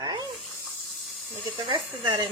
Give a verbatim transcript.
Alright, look at the rest of that in.